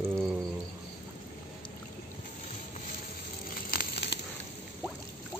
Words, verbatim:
Tuh.